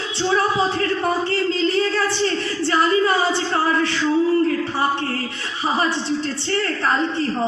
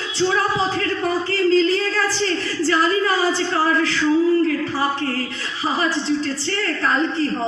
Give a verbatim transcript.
চোরা পথের পাকে মিলিয়ে গেছে, জানি না আজ কার সঙ্গে থাকে, আজ জুটেছে কাল কি হবে।